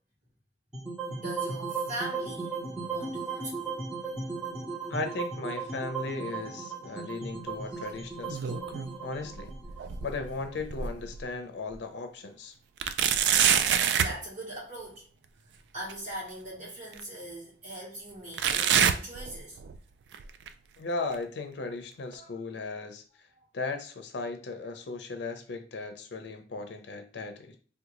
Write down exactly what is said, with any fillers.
Does your family want to homeschool? I think my family is uh, leaning toward traditional school, Velcro. honestly, but I wanted to understand all the options. That's a good approach. Understanding the differences helps you make informed choices. Yeah, I think traditional school has that society, uh, social aspect that's really important at that age.